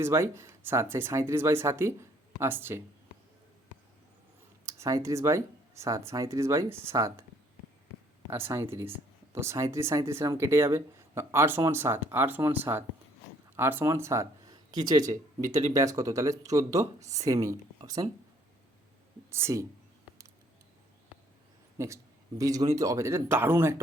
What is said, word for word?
By সাত, সেই সাঁত্রিশ বাই সাতই আসছে, সাঁত্রিশ বাই সাত, সাঁত্রিশ বাই সাত আর সাঁত্রিশ, তো সাঁত্রিশ সাঁত্রিশ এরকম কেটে যাবে। আট সমান সাত, আট সমান সাত, আট সমান সাত, কী চেয়েছে বৃত্তটির ব্যাস কত, তাহলে চোদ্দো সেমি, অপশান সি। নেক্সট বীজগণিত অভেদ, এটা দারুণ একটা